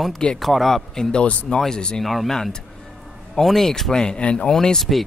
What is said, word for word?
Don't get caught up in those noises in our mind. Only explain and only speak